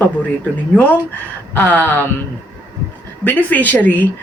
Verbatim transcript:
paborito ninyong um, beneficiary